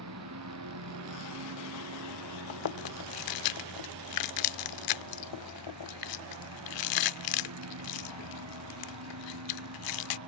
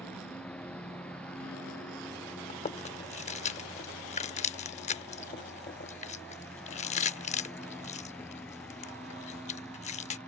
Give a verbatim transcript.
(no speech)